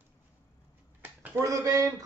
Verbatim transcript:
For the Vancouver